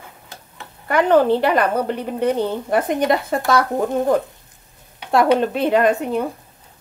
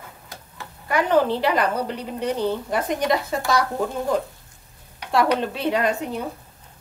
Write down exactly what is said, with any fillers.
Kan Non ni dah lama beli benda ni. Rasanya dah setahun kot. Setahun lebih dah rasanya.